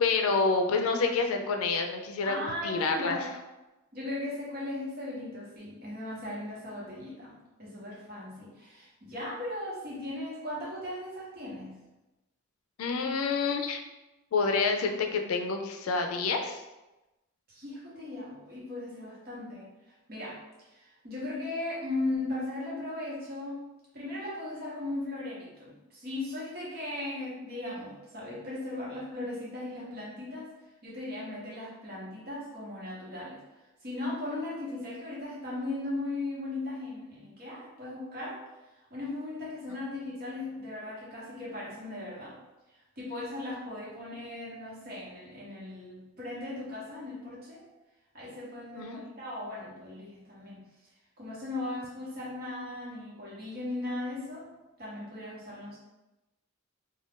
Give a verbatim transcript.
pero pues no sé qué hacer con ellas, no quisiera como Ay, tirarlas. no. Yo creo que sé cuál es ese brito, sí. Es demasiado linda esa botellita. Es súper fancy. Ya, pero si tienes, ¿cuántas botellas de esas tienes? Mm, podría decirte que tengo quizá diez. Diez botellas. Uy, puede ser bastante. Mira, yo creo que mm, para sacarle provecho, primero la puedo usar como un florerito. Si sois de que, digamos, sabéis preservar las florecitas y las plantitas, yo te diría meter las plantitas como naturales. Si no, pon una artificial que ahorita se están viendo muy bonitas en, en IKEA. Puedes buscar unas muy bonitas que son artificiales, de verdad que casi que parecen de verdad. Tipo esas las podéis poner, no sé, en el, en el frente de tu casa, en el porche. Ahí se pueden ver Mm, bonitas o bueno, tú eliges también. Como eso no va a expulsar nada, ni polvillo, ni nada de eso, también podrías usarlo.